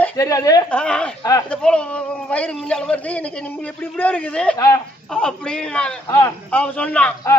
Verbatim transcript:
தெரியாது இது போல வயிறு முன்னால வருது எனக்கு எப்படி இப்படியோ இருக்குது அப்படின்னு அவன் சொன்னான்.